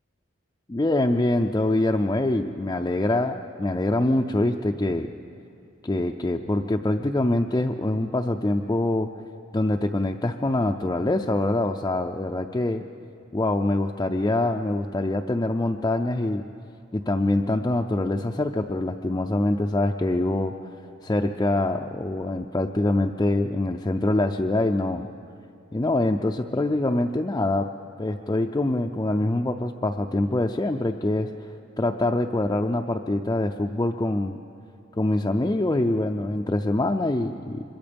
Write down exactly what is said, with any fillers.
Bien, bien, todo Guillermo. Ey, me alegra, me alegra mucho, ¿viste? Que, que, que, porque prácticamente es un pasatiempo donde te conectas con la naturaleza, ¿verdad? O sea, de verdad que, wow, me gustaría, me gustaría tener montañas y, y también tanta naturaleza cerca, pero lastimosamente sabes que vivo cerca o en- prácticamente en el centro de la ciudad y no. Y no, entonces prácticamente nada, estoy con, mi- con el mismo pas- pasatiempo de siempre, que es tratar de cuadrar una partidita de fútbol con, con mis amigos y bueno, entre semana y,